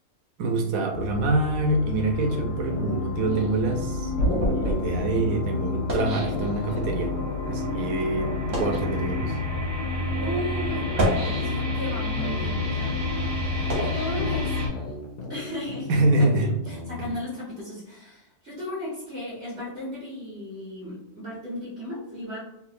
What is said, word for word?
Me gusta programar y mira que de hecho por algún motivo tengo las, como la idea de, de algún momento trabajar en una cafetería, así de tipo bartender, digamos. Uy, no, yo siento que va muy bien. O sea, yo tuve un ex, aquí, sacando los trapitos sucios. Yo tuve un ex que es bartender y... ¿Bartender y qué más? Y